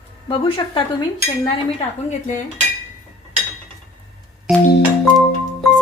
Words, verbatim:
बघू शकता तुम्ही शेंगदाणे मी टाकून घेतले.